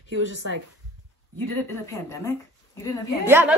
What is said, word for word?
he was just like, you did it in a pandemic? You did it in a pandemic? Yeah, no